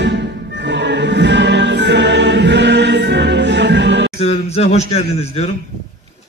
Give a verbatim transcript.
Hoş geldiniz diyorum.